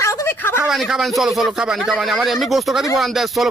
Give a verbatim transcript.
তাও তুমি খাবা খাবানি খাবানি চলো চলো খাবানি খাবানি আমার এমনি গোস্ত খাদি বরান দেয় চলো